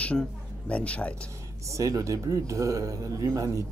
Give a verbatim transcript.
Menschheit. C'est le début de l'humanité.